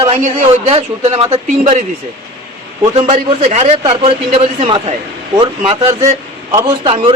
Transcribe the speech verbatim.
ভাঙিয়েছে ওইটা সুলতানের মাথায় তিনবারই দিছে। প্রথমবারই পড়ছে ঘাড়ে, তারপরে তিনটা বার দিছে মাথায়। ওর মাথার যে অবস্থা আমি